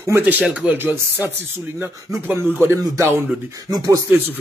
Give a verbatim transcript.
Pour mettre Shell Creole Joel senti sous ligne, nous prenons nous recorder, nous downloader, nous poster sur